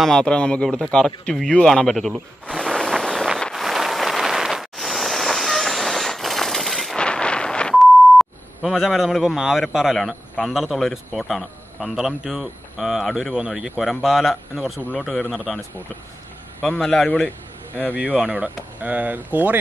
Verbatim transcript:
മാത്രമേ നമുക്ക് ഇവിടുത്തെ കറക്റ്റ് വ്യൂ കാണാൻ പറ്റത്തുള്ളൂ. ഇപ്പോൾ മച്ചാമാരെ നമ്മളിപ്പോൾ മാവരപ്പാറയിലാണ്. പന്തളത്തുള്ളൊരു സ്പോട്ടാണ്. പന്തളം ടു അടൂർ പോകുന്ന വഴിക്ക് കൊരമ്പാല എന്ന് കുറച്ച് ഉള്ളോട്ട് കയറുന്നിടത്താണ് സ്പോട്ട്. അപ്പം നല്ല അടിപൊളി വ്യൂ ആണ് ഇവിടെ. കോറി